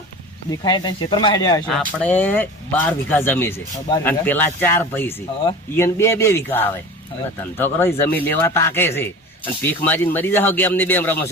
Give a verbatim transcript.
દેખાય તને ક્ષેત્રમાં હેડ્યા હશે. આપણે બાર વીઘા જમી છે અને પેલા ચાર ભાઈ છે ઈયન બે બે વીઘા આવે. ધંધો કરો જમીન લેવા તાકે છે અને ભીખ માજીને મરી જાવ કે અમને બે રમો